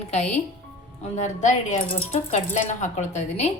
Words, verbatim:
ಕಾಯಿ ಒಂದು ಅರ್ಧ ಹಿಡಿ ಆಗುವಷ್ಟು ಕಡಲೆನ ಹಾಕೊಳ್ತಾ ಇದ್ದೀನಿ.